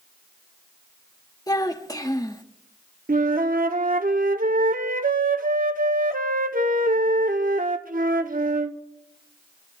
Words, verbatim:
Daughter.